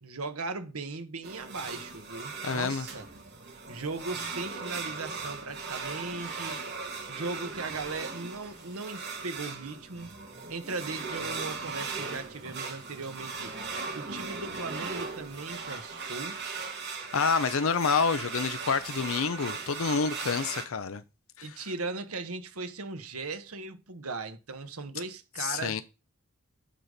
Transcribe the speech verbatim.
jogaram bem, bem abaixo, viu? Ah, Nossa, é, jogo sem finalização praticamente, jogo que a galera não, não pegou o ritmo. Entra dentro de uma conversa que já tivemos anteriormente. O time do Flamengo também cansou. Ah, mas é normal, jogando de quarta e domingo, todo mundo cansa, cara. E tirando que a gente foi ser um Gerson e o Pulgar, então são dois caras Sim.